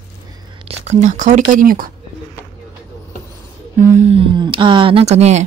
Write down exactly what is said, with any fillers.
ちょっとな、香り嗅いでみようか。うーん、あー、なんかね、